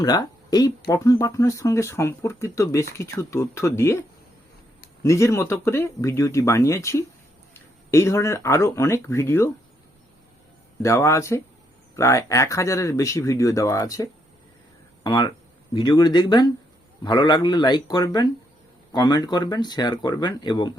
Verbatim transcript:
আমরা এই পঠন পাঠনের সঙ্গে সম্পর্কিত বেশ কিছু তথ্য দিয়ে নিজের মতো করে ভিডিওটি বানিয়েছি। এই ধরনের আরও অনেক ভিডিও দেওয়া আছে, প্রায় এক হাজারের বেশি ভিডিও দেওয়া আছে। আমার ভিডিওগুলি দেখবেন, ভালো লাগলে লাইক করবেন, কমেন্ট করবেন, শেয়ার করবেন এবং